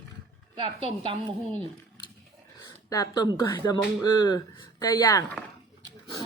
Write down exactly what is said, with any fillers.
ลาบต้มตำมะฮุ่งลาบต้มไก่ตำมะฮุ่งเออไก่ย่าง